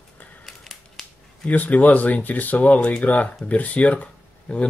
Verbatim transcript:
Если вас заинтересовала игра Берсерк, вы